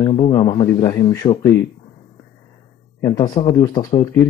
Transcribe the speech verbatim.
Dengan bunga Muhammad Ibrahim Syauqi yang tak sangat diustak sepaut kiri